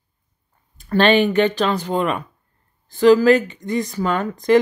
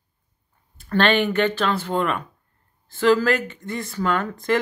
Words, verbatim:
Now you get chance for am. So make this man say